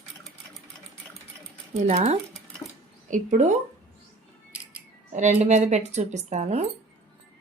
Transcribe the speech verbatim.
ఇలా ఇప్పుడు రెండు మీద పెట్టి చూపిస్తాను.